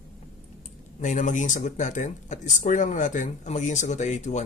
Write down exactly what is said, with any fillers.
Ngayon na magiging sagot natin at score lang natin ang magiging sagot ay eighty-one.